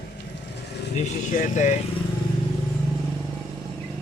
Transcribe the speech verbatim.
diecisiete